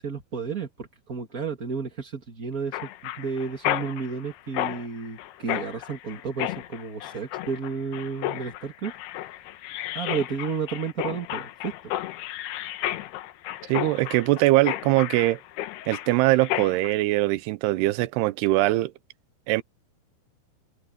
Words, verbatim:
de los poderes, porque como claro, tenés un ejército lleno de esos, de, de esos myrmidones que, que arrasan con todo, parecen como sex del, del StarCraft. Ah, pero te dieron una tormenta relámpago, ¿viste? Sí, es que puta, igual como que el tema de los poderes y de los distintos dioses, como que igual